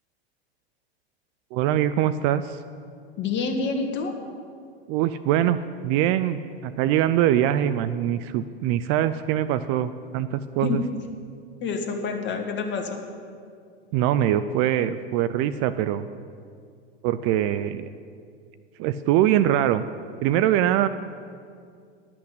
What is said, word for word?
Hola amigo, ¿cómo estás? Bien, bien, ¿y tú? Uy, bueno, bien, acá llegando de viaje, man, ni, su- ni sabes qué me pasó, tantas cosas. Y eso cuenta, ¿qué te pasó? No, me dio fue, fue risa, pero porque estuvo bien raro. Primero que nada,